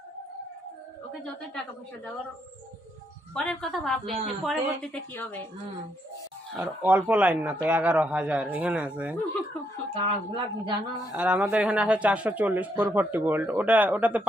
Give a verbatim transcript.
ওকে যত টাকা পয়সা দেওয়ার পরের কথা ভাববে যে পরবর্তীতে কি হবে। আর অল্প লাইন না তো এগারো হাজার এখানে আছে। আর আমাদের এখানে আছে চারশো চল্লিশ ফোর ফোরটি ভোল্ট, ওটা ওটাতে